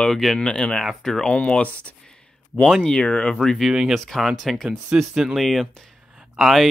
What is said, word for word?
Logan, and after almost one year of reviewing his content consistently, I